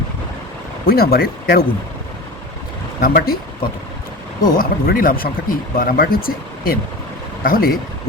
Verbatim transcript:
ওই নাম্বারের তেরো গুণ নাম্বারটি কত? তো আমরা ধরে নিলাম সংখ্যাটি বা নাম্বারটি হচ্ছে এন। তাহলে